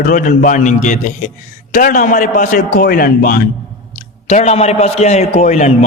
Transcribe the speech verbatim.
Hydrogen bonding कहते हैं। Third हमारे पास है कोवेलेंट बॉन्ड। थर्ड हमारे पास क्या है? Covalent bond.